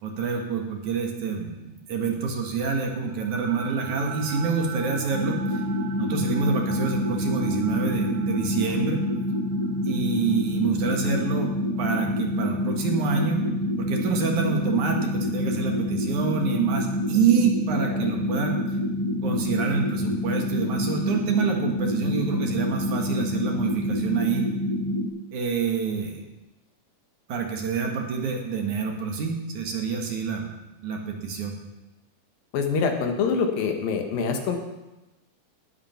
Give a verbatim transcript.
o traigo cu cualquier, este, evento social, ya como que andar más relajado, y sí me gustaría hacerlo. Nosotros salimos de vacaciones el próximo diecinueve de de diciembre, y me gustaría hacerlo para que para el próximo año, porque esto no sea tan automático, se tiene que hacer la petición y demás, y para que lo puedan considerar en el presupuesto y demás, sobre todo el tema de la compensación, yo creo que sería más fácil hacer la modificación ahí, eh, para que se dé a partir de, de enero, pero sí, se- sería así la, la petición. Pues mira, con todo lo que me, me has com-